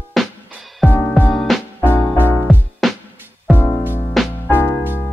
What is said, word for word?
(no speech)